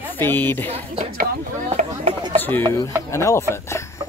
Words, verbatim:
feed to an elephant.